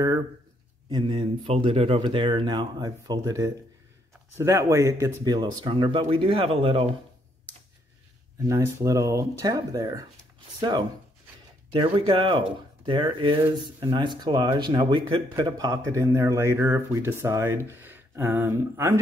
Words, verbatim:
and then folded it over there. Now I've folded it so that way it gets to be a little stronger, but we do have a little, a nice little tab there. So there we go. There is a nice collage. Now we could put a pocket in there later if we decide. Um, I'm